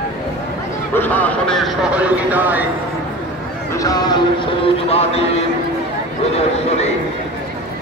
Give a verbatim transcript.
প্রশাসনের সহযোগিতায় বিশাল সবুজ মাঠের প্রদর্শনী।